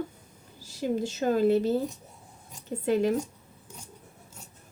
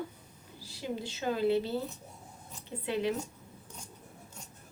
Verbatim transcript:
Şimdi şöyle bir keselim.